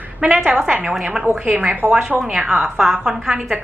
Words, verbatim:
ไม่แน่ใจว่าแสงในวันนี้มันโอเคไหมเพราะว่าช่วงเนี้ยฟ้าค่อนข้างที่จะ